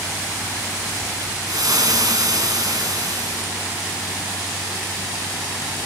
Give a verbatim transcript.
(no speech)